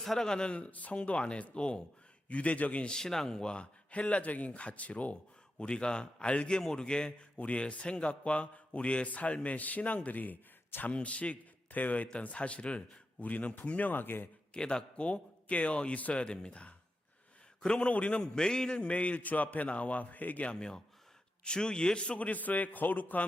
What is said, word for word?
살아가는 성도 안에도 유대적인 신앙과 헬라적인 가치로 우리가 알게 모르게 우리의 생각과 우리의 삶의 신앙들이 잠식되어 있던 사실을 우리는 분명하게 깨닫고 깨어 있어야 됩니다. 그러므로 우리는 매일매일 주 앞에 나와 회개하며 주 예수 그리스도의 거룩한